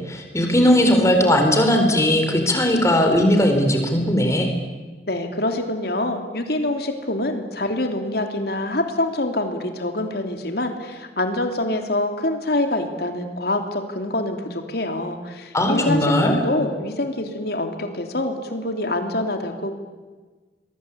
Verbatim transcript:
유기농이 정말 더 안전한지 그 차이가 의미가 있는지 궁금해. 네, 그러시군요. 유기농 식품은 잔류 농약이나 합성 첨가물이 적은 편이지만 안전성에서 큰 차이가 있다는 과학적 근거는 부족해요. 아, 정말? 일반 식품도 위생 기준이 엄격해서 충분히 안전하다고